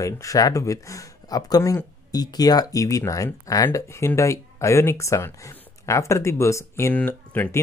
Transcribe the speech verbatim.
shared with upcoming Kia E V nine and Hyundai Ioniq seven. After the buzz in twenty